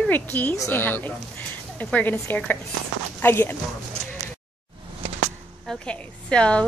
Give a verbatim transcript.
Ricky, say hi. If we're gonna scare Chris again. Okay, so